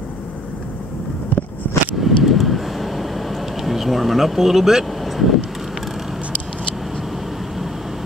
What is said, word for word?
He's warming up a little bit.